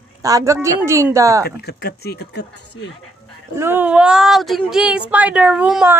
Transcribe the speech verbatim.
Tagak Jingjing da. Ket ket ket sih, ket ket sih. Lu wow, Jingjing Spider Woman.